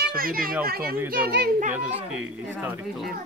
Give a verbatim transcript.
Să vedem autonomii de o viedersky istoriku.